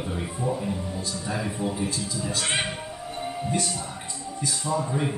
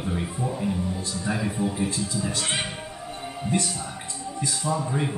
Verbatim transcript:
Very four animals die before getting to destiny. This fact is far graver